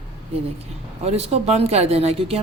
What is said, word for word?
ये देखें, और इसको बंद कर देना क्योंकि